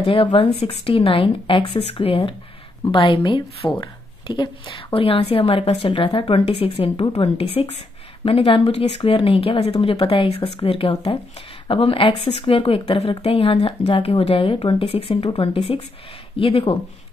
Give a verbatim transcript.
जाएगा one sixty nine x square by में four, ठीक है। और यहां से हमारे पास चल रहा था twenty six into twenty six, मैंने जानबूझ के स्क्वायर नहीं किया, वैसे तो मुझे पता है इसका स्क्वायर क्या होता है। अब हम एक्स स्क्वायर को एक तरफ रखते हैं, यहां जाके हो जाएगा twenty six into twenty six. ये देखो